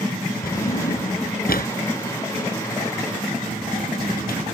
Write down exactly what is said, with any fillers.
(no speech)